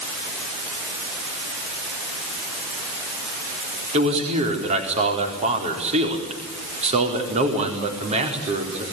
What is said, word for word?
It was here that I saw their father seal it, so that no one but the master of the